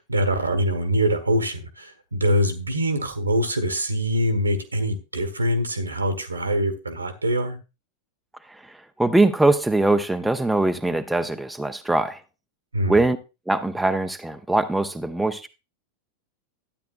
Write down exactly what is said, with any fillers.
that are, you know, near the ocean. Does being close to the sea make any difference in how dry or hot they are? Well, being close to the ocean doesn't always mean a desert is less dry. Hmm. Wind, mountain patterns can block most of the moisture,